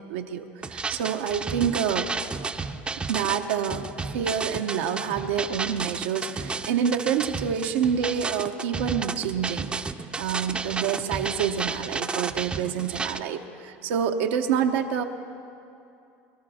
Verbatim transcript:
with you. So I think uh, that uh, fear and love have their own measures, and in different situation they uh, keep on changing um, their sizes in our life or their presence in our life. So it is not that the